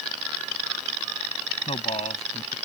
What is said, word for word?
No balls.